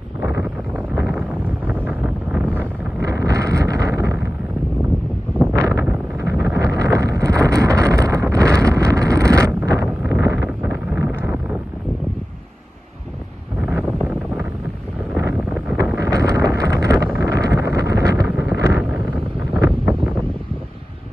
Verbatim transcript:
(no speech)